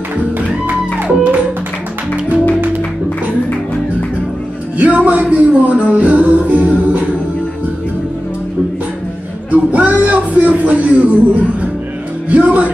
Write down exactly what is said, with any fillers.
You make me wanna love you the way I feel for you. You make